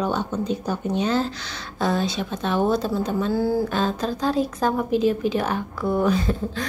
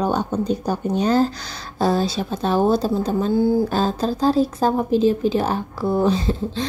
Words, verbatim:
follow akun TikToknya. Uh, siapa tahu teman-teman uh, tertarik sama video-video aku.